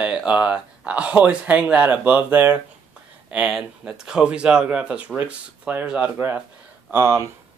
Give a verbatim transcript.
Uh, I always hang that above there, and that's Kofi's autograph, that's Ric Flair's autograph. Um,